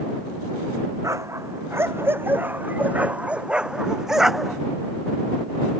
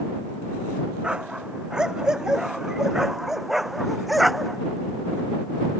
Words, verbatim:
(no speech)